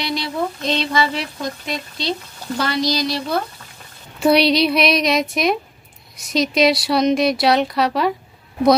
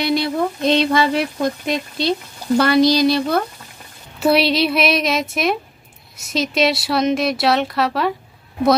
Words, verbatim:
নেব এইভাবে প্রত্যেকটি বানিয়ে নেব। তৈরি হয়ে গেছে শীতের সন্ধ্যে জলখাবার।